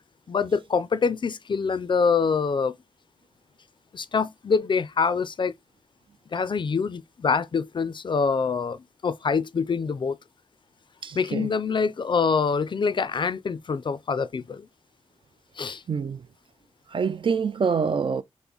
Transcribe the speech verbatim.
but the competency, skill, and the stuff that they have is like it has a huge vast difference uh, of heights between the both, making Okay. them like uh, looking like an ant in front of other people. Hmm. I think uh,